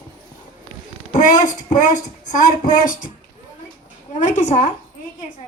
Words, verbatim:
Post post sir post ఎవరికి sir? మీకే sir.